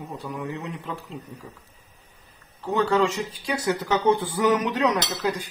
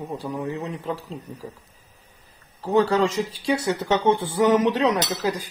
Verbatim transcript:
Вот оно, его не проткнуть никак. Ой, короче, эти кексы, это какое-то замудренная какая-то